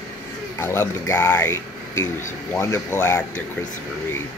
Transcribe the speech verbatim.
I love the guy. He's a wonderful actor, Christopher Reeve.